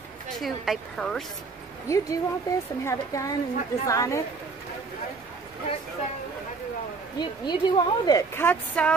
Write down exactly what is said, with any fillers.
to a purse. You do all this and have it done and design it? You, you do all of it. Cut, sew.